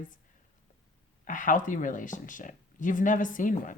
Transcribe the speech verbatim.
a healthy relationship. You've never seen one.